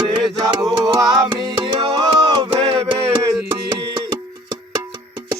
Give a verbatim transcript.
ঘাটে যাব আমিও ভেবেছি